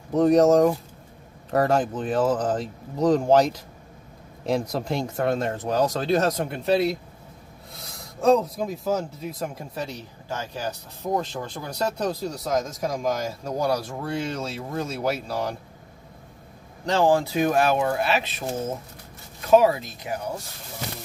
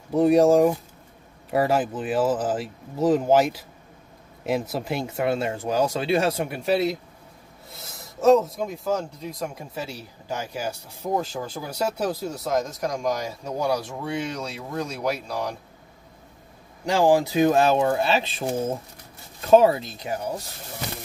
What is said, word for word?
blue yellow, or not blue yellow, uh, blue and white, and some pink thrown in there as well. So we do have some confetti. Oh, it's going to be fun to do some confetti die cast for sure. So we're going to set those to the side. That's kind of my the one I was really, really waiting on. Now on to our actual car decals.